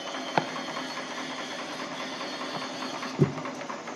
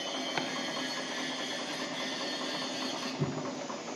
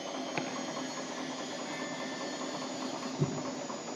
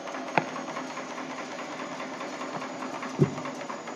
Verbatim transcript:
(no speech)